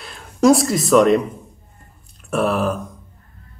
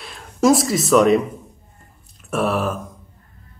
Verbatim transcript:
În scrisoare, uh,